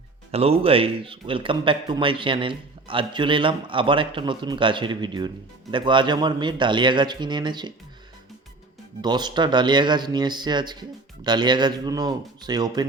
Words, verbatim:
Hello guys, welcome back to my channel. আজ চলে এলাম আবার একটা নতুন গাছের ভিডিও নিয়ে। দেখো, আজ আমার মেয়ে ডালিয়া গাছ কিনে এনেছে। দশটা ডালিয়া গাছ নিয়ে এসছে আজকে। ডালিয়া গাছগুলো সেই ওপেন